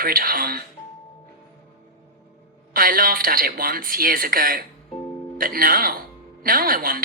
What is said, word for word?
sacred hum. I laughed at it once years ago, but now, now I wonder